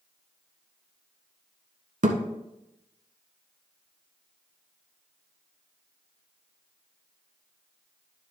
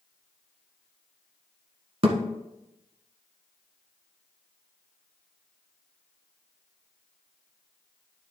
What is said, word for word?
(no speech)